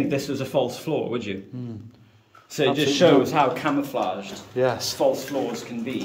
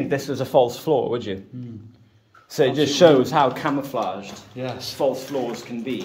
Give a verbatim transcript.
this was a false floor, would you? Mm. So it Absolutely just shows not. how camouflaged yes. false floors can be.